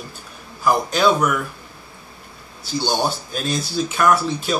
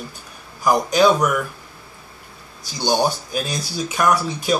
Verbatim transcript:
However, she lost, and then she just constantly kept